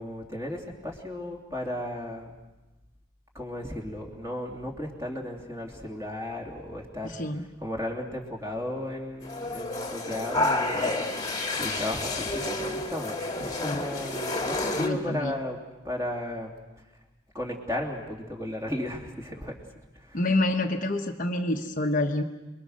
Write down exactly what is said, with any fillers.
como tener ese espacio para, ¿cómo decirlo? No, no prestarle atención al celular o estar Sí, como realmente enfocado en, en lo que hago y el trabajo científico me gusta mucho. Es como, me ha servido sí, también. para, para conectarme un poquito con la realidad, si se puede decir. Me imagino que te gusta también ir solo al gym.